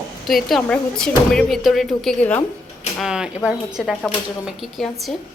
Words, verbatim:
তো এই তো আমরা হচ্ছে রুমের ভিতরে ঢুকে গেলাম। এবার হচ্ছে দেখাবো যে রুমে কী কী আছে।